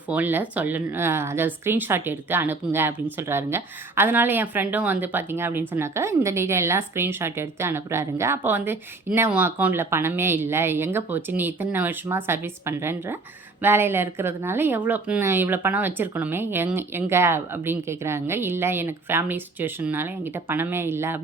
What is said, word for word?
ஃபோனில் சொல்ல அதை ஸ்க்ரீன்ஷாட் எடுத்து அனுப்புங்க அப்படின்னு சொல்கிறாருங்க. அதனால் என் ஃப்ரெண்டும் வந்து பார்த்திங்க அப்படின்னு சொன்னாக்கா இந்த டீட்டெயிலெலாம் ஸ்க்ரீன்ஷாட் எடுத்து அனுப்புகிறாருங்க. அப்போ வந்து இன்னும் உன் அக்கௌண்ட்டில் பணமே இல்லை, எங்கே போச்சு, நீ இத்தனை வருஷமாக சர்வீஸ் பண்ணுறன்ற வேலையில் இருக்கிறதுனால எவ்வளோ இவ்வளோ பணம் வச்சுருக்கணுமே, எங் எங்கே அப்படின்னு கேட்குறாங்க. இல்லை எனக்கு ஃபேமிலி சுச்சுவேஷன்னால என்கிட்ட பணமே இல்லை